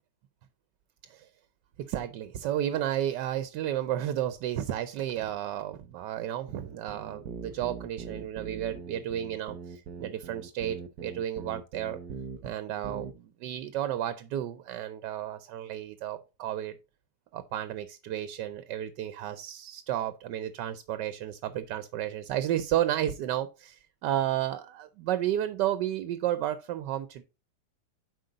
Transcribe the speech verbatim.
Exactly. So even I, I still remember those days. Actually, uh, uh, you know, uh, the job condition. You know, we were we are doing, you know, in a different state. We are doing work there, and uh, we don't know what to do. And uh, suddenly the COVID uh, pandemic situation, everything has stopped. I mean, the transportations, public transportations, actually so nice. You know, uh, but even though we we got work from home to